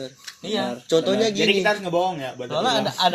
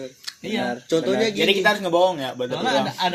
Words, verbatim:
Iya. Contohnya gini. Jadi kita harus ngebohong ya. Betul. Ada, ada